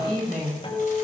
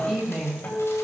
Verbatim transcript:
evening.